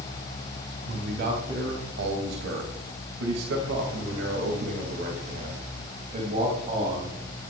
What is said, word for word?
When we got there, all was dark. But he stepped off into a narrow opening on the right hand and walked on